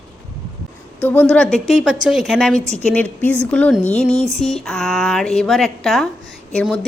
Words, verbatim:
তো বন্ধুরা দেখতেই পাচ্ছ এখানে আমি চিকেনের পিসগুলো নিয়ে নিয়েছি আর এবার একটা এর মধ্যে